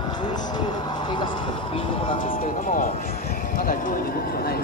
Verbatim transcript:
中止経過するというところなんですけれども、まだ上位に動きはないです。